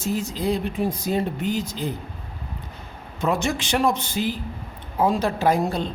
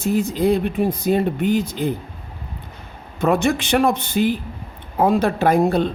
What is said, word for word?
C is A, between C and B is A. Projection of C on the triangle